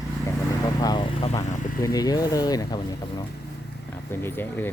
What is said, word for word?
แต่วันนี้เขาเข้าเข้ามาหาเพื่อนๆเยอะๆเลยนะครับวันนี้ครับเนาะหาเพื่อนเยอะแยะเลย